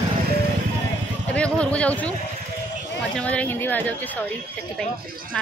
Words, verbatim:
एबे घर को जाऊँ मझे मझे हिंदी बाहर जाऊँ सॉरी से